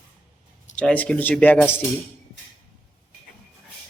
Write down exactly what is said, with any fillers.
चाळीस किलोची बॅग असते.